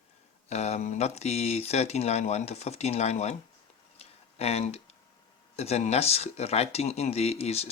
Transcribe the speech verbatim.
um, not the thirteen line one, the fifteen line one, and the nas writing in there is